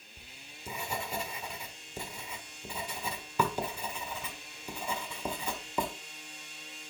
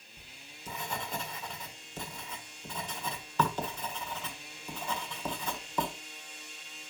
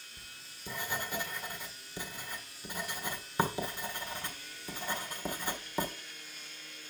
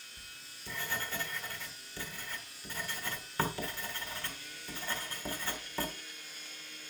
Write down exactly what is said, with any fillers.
(no speech)